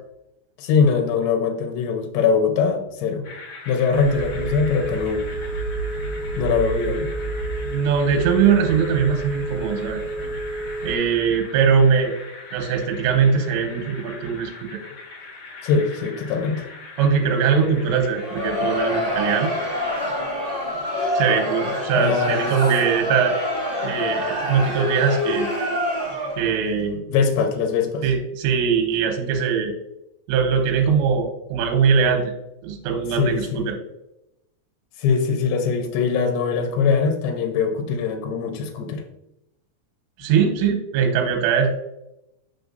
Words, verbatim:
Sí, no, no, no aguantan, digamos, para Bogotá, cero. No sé Barranquilla como sea, pero acá no, no la veo viable. No, de hecho a mí me resulta también bastante incómodo, ¿sabes? Eh, pero me, no sé, estéticamente se ve mucho mejor que un scooter. Sí, sí, sí, totalmente. Aunque creo que es algo cultural, ¿sabes? Porque por lo menos los italianos se ve cool. O sea, tienen como Ah, que esta, eh, estas motitos viejas que, que Vespas, las Vespas. sí, sí, y hacen que se, lo, lo tienen como, como algo muy elegante. Entonces todo el mundo anda Sí, en sí. scooter. Sí, sí, sí, las he visto. Y las novelas coreanas también veo que utilizan como mucho scooter. Sí, sí, en cambio acá es